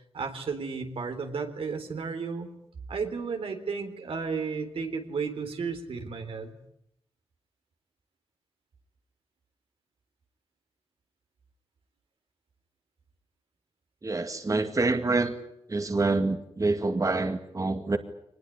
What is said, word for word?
actually part of that uh, scenario. I do, and I think I take it way too seriously in my head. Yes, my favorite is when they combine complex